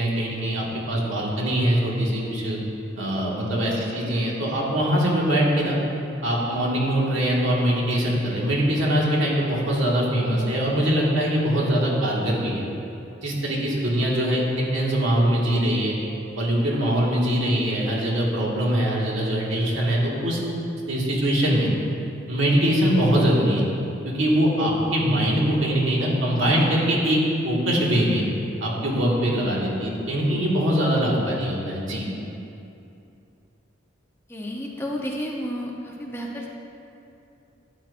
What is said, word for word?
कहीं-कहीं आपके पास बालकनी है छोटी-सी कुछ अ, मतलब ऐसी चीज़ें हैं, तो आप वहाँ से भी बैठ के ना आप मॉर्निंग में उठ रहे हैं तो आप मेडिटेशन कर रहे हैं। मेडिटेशन आज के टाइम पे बहुत ज़्यादा फ़ेमस है और मुझे लगता है ये बहुत ज़्यादा कारगर भी है। जिस तरीके से दुनिया जो है इतने टेंस माहौल में जी रही है, पॉल्यूटेड माहौल में जी रही है, हर जगह प्रॉब्लम है, हर जगह जो है टेंशन है, तो उस सि सिचुएशन में मेडिटेशन बहुत ज़रूरी है। क्योंकि वो आपके माइंड को कहीं न कहीं ना कंबाइन करके एक फ़ोकस्ड वे में आपके वर्क पे लगा देती है। तो कहीं न कहीं ये बहुत ज़्यादा लाभकारी होता है। जी। ओके, तो देखिए, वो काफ़ी बेहतर